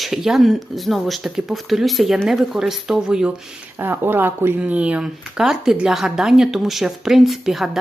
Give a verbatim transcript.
Я, знову ж таки, повторюся, я не використовую оракульні карти для гадання, тому що я, в принципі, гадаю